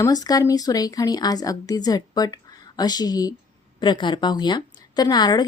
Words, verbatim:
नमस्कार, मी सुरेखा आणि आज अगदी झटपट अशी ही प्रकार पाहूया। तर नारळ